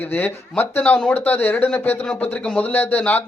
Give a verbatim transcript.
ಇದೆ. ಮತ್ತೆ ನಾವು ನೋಡ್ತಾ ಇದ್ದೇವೆ ಎರಡನೇ ಪೇತ್ರನ ಪತ್ರಿಕೆ ಮೊದಲನೇ ಅಧ್ಯಾಯ ನಾಲ್ಕು